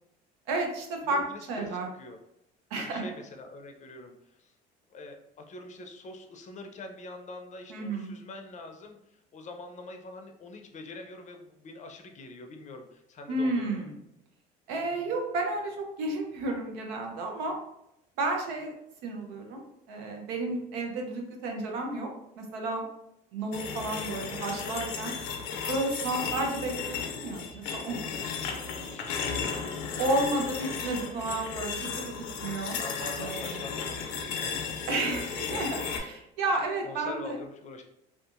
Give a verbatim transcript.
Evet, işte Bir de bunun farklı esprisi şeyler. çıkıyor. Hani şey mesela örnek veriyorum. Eee, atıyorum işte sos ısınırken bir yandan da Hı işte onu hı. süzmen lazım. O zamanlamayı falan hani onu hiç beceremiyorum ve bu beni aşırı geriyor. Bilmiyorum sende de oluyor mu? Hımm. Eee, yok ben öyle çok gerilmiyorum genelde ama ben şeye sinir oluyorum. Eee, benim evde düdüklü tencerem yok. Mesela nohut falan böyle haşlarken böyle saatlerce bekletiyorsun ya, mesela o olmadı bitmedi falan böyle pişip gitmiyor. Ben bazen Eee haşlanmış nohut yiyorum. Ya evet ben Konserve de alıyormuş uğraşıyorum.